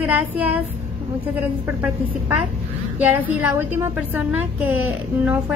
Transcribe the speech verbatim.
Gracias, muchas gracias por participar. Y ahora sí, la última persona que no fue